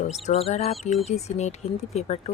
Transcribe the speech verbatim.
दोस्तों अगर आप UGC net Hindi paper two